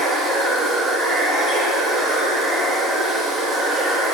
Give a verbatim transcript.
(no speech)